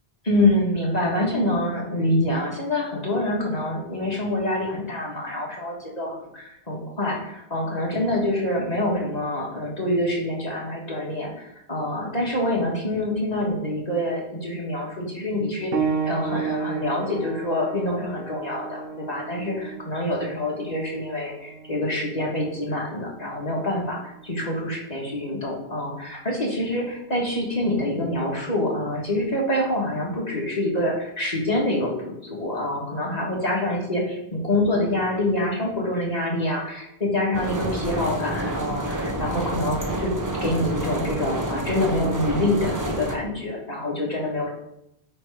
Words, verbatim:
嗯，明白，完全能理解啊。现在很多人可能因为生活压力很大嘛，然后生活节奏很很快，嗯，可能真的就是没有什么嗯多余的时间去安排锻炼，呃，但是我也能听听到你的一个就是描述，其实你是呃很很了解，就是说运动是很重要的，对吧？但是可能有的时候的确是因为这个时间被挤满了，然后没有办法去抽出时间去运动，嗯。而且其实再去听你的一个描述啊，其实这背后好像不只是一个时间的一个不足啊，可能还会加上一些你工作的压力呀、生活中的压力呀，再加上一个疲劳感啊，然后可能就给你一种这种啊真的没有余力的一个感觉，然后就真的没有